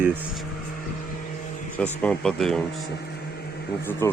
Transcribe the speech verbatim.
Є. Зараз ми подивимося. Ну, це